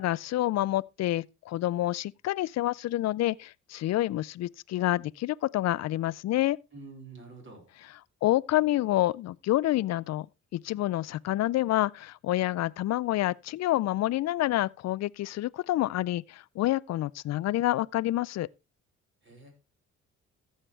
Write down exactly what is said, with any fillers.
が巣を守って子供をしっかり世話するので、強い結びつきができることがありますね。うん、なるほど。狼魚の魚類など一部の魚では、親が卵や稚魚を守りながら攻撃することもあり、親子のつながりがわかります。へえ。